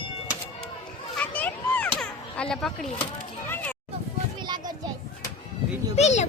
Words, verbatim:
અલે પકડી four wheel આગળ જાય વિડિયો